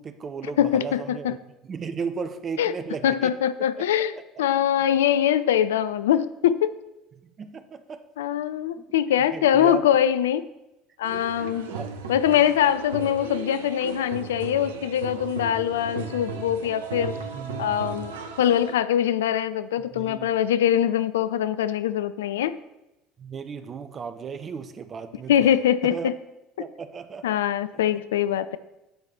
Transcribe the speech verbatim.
Pick को वो लोग भाला समझे मेरे ऊपर फेंकने लगे। हाँ, ये ये सही था मतलब। हाँ, ठीक है, चलो यार कोई नहीं। अम, वैसे मेरे हिसाब से तुम्हें वो सब्जियां फिर नहीं खानी चाहिए, उसकी जगह तुम दाल वाल सूप वूप या फिर अम, फल वल खा के भी जिंदा रह सकते हो, तो तुम्हें अपना वेजिटेरियनिज्म को खत्म करने की जरूरत नहीं है। मेरी रूह कांप जाएगी उसके बाद में तो। हाँ, सही सही बात है।